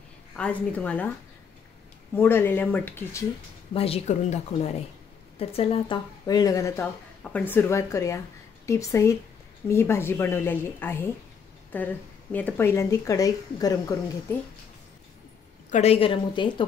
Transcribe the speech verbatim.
आज मी तुम्हाला मोड आलेल्या मटकीची भाजी करून दाखवणार आहे। तर चला आता वेळ न घालवता आपण सुरुवात करूया। टिप्स सहित मी ही भाजी बनवलेली आहे। तर मी आता पहिल्यांदा कढई गरम करून घेते। कढई गरम होते तो